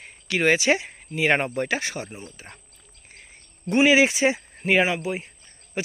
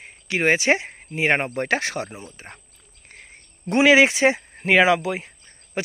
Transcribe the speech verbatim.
কি রয়েছে, নিরানব্বইটা স্বর্ণ মুদ্রা। গুনে দেখছে নিরানব্বই,